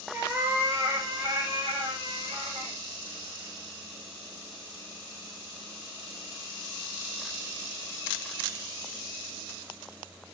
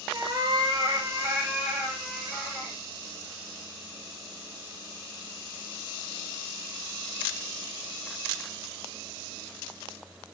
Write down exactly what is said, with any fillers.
(no speech)